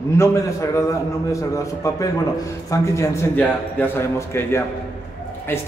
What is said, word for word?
No me desagrada, no me desagrada su papel. Bueno, Famke Janssen ya, ya sabemos que ella es